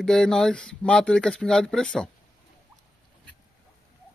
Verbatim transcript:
E daí nós matamos ele com a espingarda de pressão.